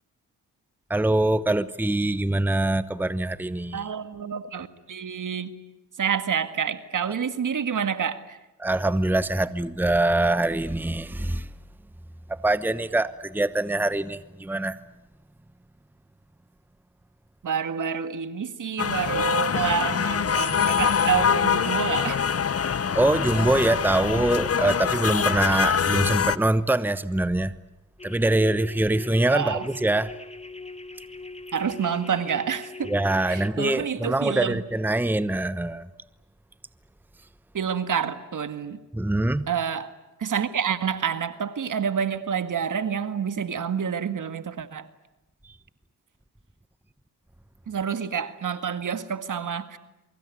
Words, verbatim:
Halo Kak Lutfi, gimana kabarnya hari ini? Halo Kak Willy. Sehat-sehat Kak. Kak Willy sendiri gimana Kak? Alhamdulillah sehat juga hari ini. Apa aja nih Kak kegiatannya hari ini? Gimana? Baru-baru ini sih baru kelar news. Kakak tahu Jumbo nggak? Oh Jumbo ya tahu, eh, tapi belum pernah, belum sempet nonton ya sebenarnya. Tapi dari review-reviewnya kan Wah, bagus ya. harus nonton Kak. Ya nanti Walaupun itu memang udah film direncanain. eh. film kartun. Hmm. Eh, Kesannya kayak anak-anak, tapi ada banyak pelajaran yang bisa diambil dari film itu Kak. Seru sih Kak, nonton bioskop sama